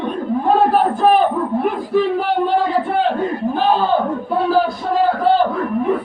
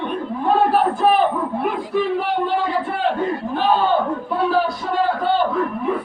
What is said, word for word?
মনে করছো মুসলিমরা মারা গেছে, না, তোমরা শুনে রাখো